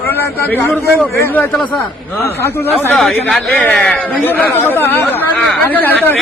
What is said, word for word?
ಬೆಂಗಳೂರು ಬೆಂಗಳೂರು ಆಯ್ತಲ್ಲ ಸರ್, ಬೆಂಗಳೂರು